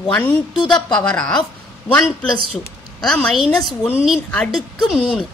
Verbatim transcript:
one to the power of one plus two. அதான் minus ஒன்னின் அடுக்கு மூணு.